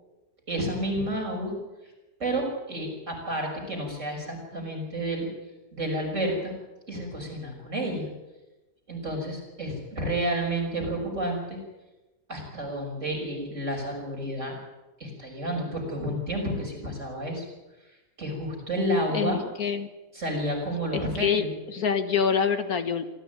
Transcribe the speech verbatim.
esa misma agua, pero eh, aparte que no sea exactamente del, de la alberca y se cocina con ella. Entonces es realmente preocupante hasta dónde eh, la salubridad está llegando, porque hubo un tiempo que sí pasaba eso, que justo el Es agua que, salía como olor es que, o feo. sea, yo la verdad, yo